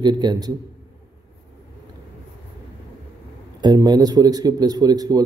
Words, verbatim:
get cancelled, and minus four x cube plus four x cube